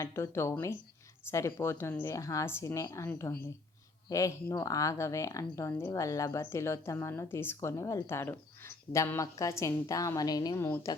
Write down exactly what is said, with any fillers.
అట్టు తోమి సరిపోతుంది హాసిని అంటుంది. ఏ నువ్వు ఆగవే అంటోంది వల్లభ. తిలోత్తమను తీసుకొని వెళ్తాడు. దమ్మక్క చింతామణిని మూత